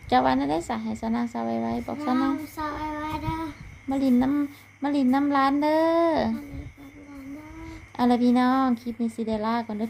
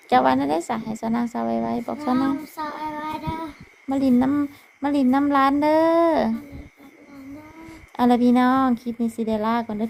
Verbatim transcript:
จะวันนั้นได้สายสนางสาวไว้บอกสนางสาวไว้เด้อมาลินน้ำมาลินน้ำร้านเด้ออะไรพี่น้องคลิปนี้สิเดล่าก่อนเด้อ